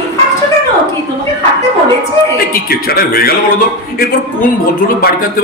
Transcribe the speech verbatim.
থাকছো কেন? কি তোমাকে থাকতে বলেছে? কি কেচারা হয়ে গেল বলো তো? এরপর কোন ভদ্রলোক বাড়ি থাকতে